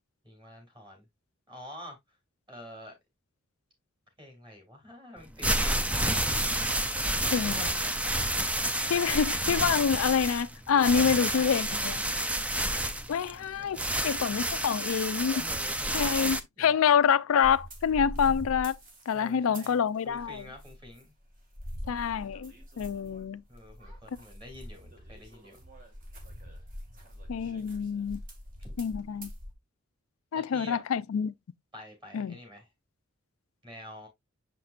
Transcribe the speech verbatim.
อิงค์ วรันธร อ๋อ เอ่อ เพลงอะไรวะ มันติด เพลงอะไร พี่ พี่ฟังอะไรนะ อ่า นี่ไม่รู้ชื่อเพลง ไม่ใช่ ปีกฝนไม่ใช่ของอิงค์ เพลง เพลงแนวร็อก ๆ เป็นแนวความรัก แต่ละให้ร้องก็ร้องไม่ไฟรุ้ง ด้ ฟริ้ง เนาะ ฟรุ้ง ฟริ้ง ใช่ เออ เออ ผมก็เหมือนได้ยินอยู่ เคยได้ยินอยู่ เพลง เพลงอะไร ถ้าเธอรักใครคนหนึ่ง ไป ไป เออ ไอ้นี่ไหม แนว